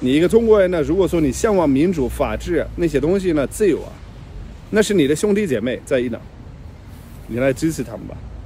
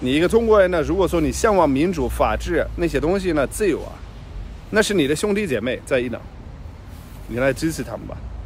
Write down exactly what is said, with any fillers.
你一个中国人呢，如果说你向往民主、法治那些东西呢，自由啊，那是你的兄弟姐妹在一等，你来支持他们吧。